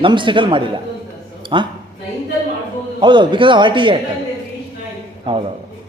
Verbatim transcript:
ನಮ್ಮ ಸ್ಟೇಟಲ್ಲಿ ಮಾಡಿಲ್ಲ. ಹಾಂ ಹೌದೌದು, because R T A act. ಹೌದೌದು.